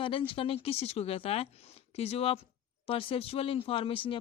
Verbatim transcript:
arrange करने किस चीज़ को कहता है कि जो आप परसेप्चुअल इंफॉर्मेशन या